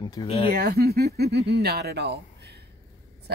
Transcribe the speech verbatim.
through that. Yeah, not at all.